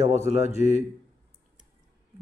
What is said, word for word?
या बाजूला जे